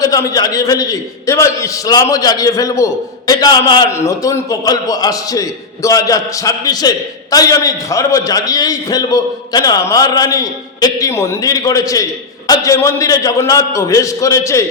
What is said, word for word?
আমি জাগিয়ে ফেলেছি, এবার ইসলামও জাগিয়ে ফেলবো। এটা আমার নতুন প্রকল্প আসছে দু হাজার ছাব্বিশে, তাই আমি ধর্ম জাগিয়েই ফেলবো। কেন আমার রানী একটি মন্দির গড়েছে, আর যে মন্দিরে জগন্নাথ প্রবেশ করেছে